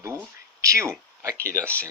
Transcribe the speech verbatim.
do tio, aquele acento